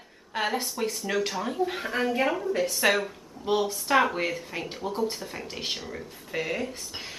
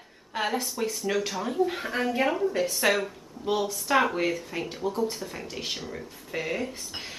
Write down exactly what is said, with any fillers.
Uh, let's waste no time and get on with this. So we'll start with, we'll go to the foundation route first.